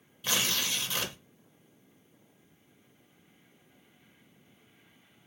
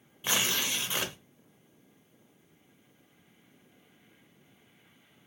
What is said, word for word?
(no speech)